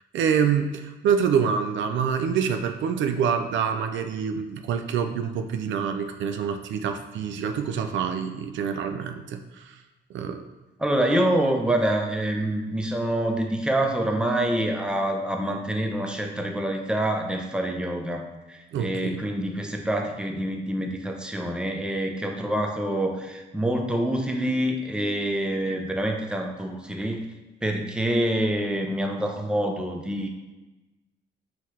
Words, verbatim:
Ehm, un'altra domanda, ma invece per quanto riguarda magari, mhmm, qualche hobby un po' più dinamico, che ne so, un'attività fisica, tu cosa fai generalmente? Uhm, Allora, io guarda, ehm, mi sono dedicato oramai a a mantenere una certa regolarità nel fare yoga, e okay, quindi queste pratiche di di meditazione, ehm, che ho trovato molto utili e veramente tanto utili, perché mi hanno dato modo di